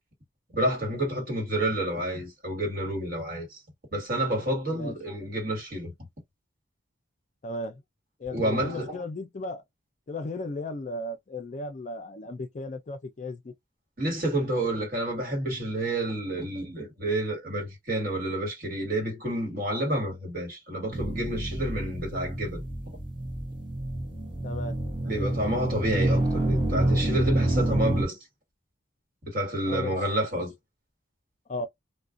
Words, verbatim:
براحتك، ممكن تحط موتزاريلا لو عايز او جبنه رومي لو عايز، بس انا بفضل ماشي. الجبنه الشيدر. تمام. هي الجبنه وعامه الشيدر دي بتبقى بتبقى غير اللي هي ال- اللي هي ال- الامريكيه اللي بتبقى في اكياس دي. لسه كنت هقول لك انا ما بحبش اللي هي ال- ال- اللي هي الامريكانه ولا لافاشكري اللي هي بتكون معلبه، ما بحبهاش. انا بطلب الجبنه الشيدر من بتاع الجبن، تمام. بيبقى طعمها طبيعي اكتر. بتاعت الشيدر دي بحسها طعمها بلاستيك، بتاعت اه بس المغلفه قصدي. اه